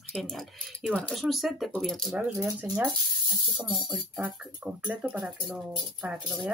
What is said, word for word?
Genial. Y bueno, es un set de cubiertos, ¿vale? Os voy a enseñar así como el pack completo para que lo, para que lo veáis.